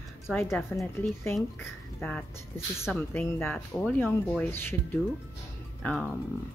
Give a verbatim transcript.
So I definitely think that this is something that all young boys should do. Um,